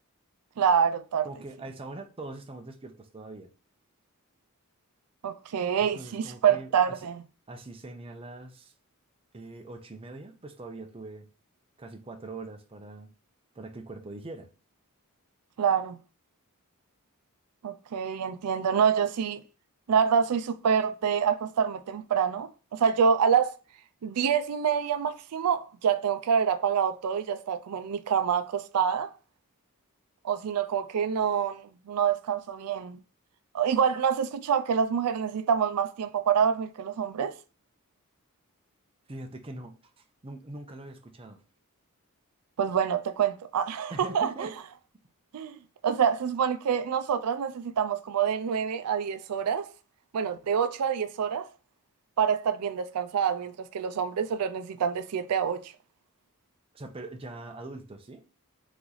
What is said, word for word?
Claro, Como tarde, que a sí. esa hora todos estamos despiertos todavía. Ok, Entonces, sí, como súper que así, tarde. así cené a las eh, ocho y media, pues todavía tuve casi cuatro horas para, para que el cuerpo dijera. Claro. Ok, entiendo. No, yo sí, la verdad soy súper de acostarme temprano. O sea, yo a las diez y media máximo ya tengo que haber apagado todo y ya estar como en mi cama acostada. O si no, como que no, no descanso bien. O igual, ¿no has escuchado que las mujeres necesitamos más tiempo para dormir que los hombres? Fíjate que no, nun- nunca lo había escuchado. Pues bueno, te cuento. Ah. O sea, se supone que nosotras necesitamos como de nueve a diez horas, bueno, de ocho a diez horas para estar bien descansadas, mientras que los hombres solo necesitan de siete a ocho. O sea, pero ya adultos, ¿sí?